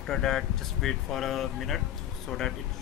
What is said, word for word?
After that, just wait for a minute so that it